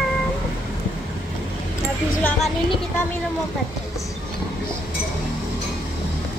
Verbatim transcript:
Habis makan ini kita minum obat, guys.